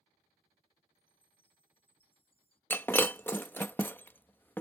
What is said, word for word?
(no speech)